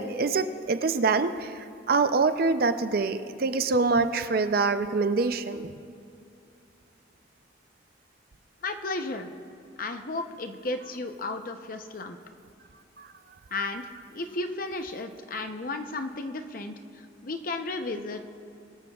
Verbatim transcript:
Is it it is done? I'll order that today. Thank you so much for the recommendation. My pleasure. I hope it gets you out of your slump. And if you finish it and want something different, we can revisit